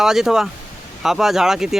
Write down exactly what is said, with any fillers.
आवाज येतो बा हा पहा झाडा किती